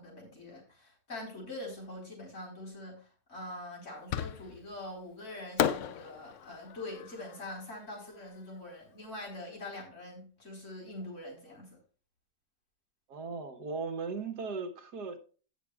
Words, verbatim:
的本地人，但组队的时候基本上都是，呃，假如说组一个五个人这个呃队，基本上三到四个人是中国人，另外的一到两个人就是印度人这样子。哦，我们的课